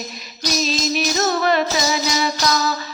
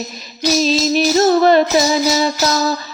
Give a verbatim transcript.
ನೀನಿರುವ ತನಕ